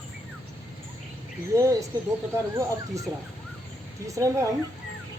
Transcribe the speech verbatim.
ये इसके दो प्रकार हुए। अब तीसरा तीसरे में हम